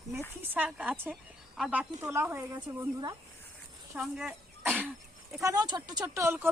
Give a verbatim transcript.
মেথি শাক আছে, আর বাকি তোলা হয়ে গেছে বন্ধুরা। সঙ্গে এখানেও ছোট্ট ছোট্ট ওলকপি